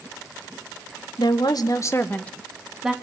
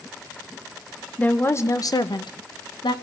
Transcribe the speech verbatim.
There was no servant.